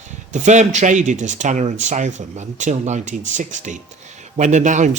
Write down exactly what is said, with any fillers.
The firm traded as Tanner and Southam until nineteen sixty, when the now